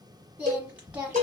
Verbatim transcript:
(no speech)